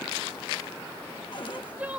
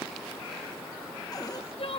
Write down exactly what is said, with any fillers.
(no speech)